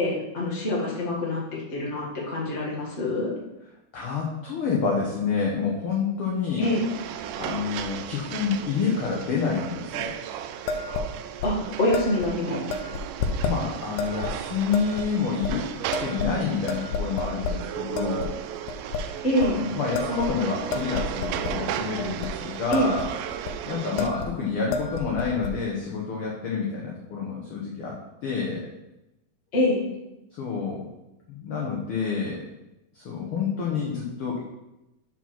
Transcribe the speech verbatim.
あの、視野が狭くなってきてるなって感じられます？例えばですね、もうほんとに、ええ。あの、基本家から出ないんですよ。あ、お休みの日も。まあ、あの、休みも言ってないみたいなところもあるんですけど、ええ。まあ、休もうと思えばフリーランスでも休めるんですが、ええ。なんか、まあ、特にやることもないので、仕事をやってるみたいなところも正直あって、ええ。そう、なので、そう、ほんとにずっと